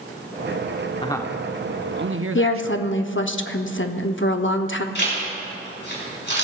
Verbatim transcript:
Pierre suddenly flushed crimson, and for a long time